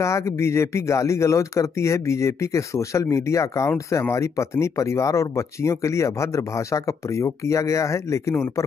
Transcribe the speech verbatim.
कहा कि बीजेपी गाली गलौज करती है। बीजेपी के सोशल मीडिया अकाउंट से हमारी पत्नी, परिवार और बच्चियों के लिए अभद्र भाषा का प्रयोग किया गया है, लेकिन उन पर